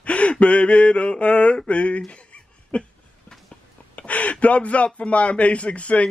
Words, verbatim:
Baby, don't hurt me. Thumbs up for my amazing singing.